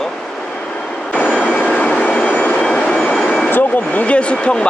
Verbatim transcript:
조금 무게 수평